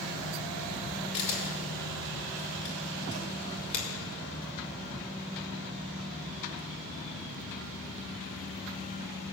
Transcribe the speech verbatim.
(no speech)